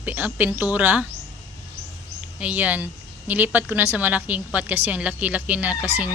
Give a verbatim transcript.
pintura. Ayan. Nilipat ko na sa malaking pot kasi ang laki-laki na kasing